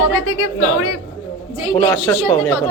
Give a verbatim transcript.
কবে থেকে ফ্লোরে যেই কোনো আশ্বাস পাওনি এখন?